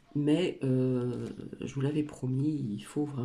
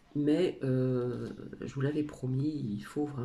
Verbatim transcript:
Mais euh, je vous l'avais promis, il faut vraiment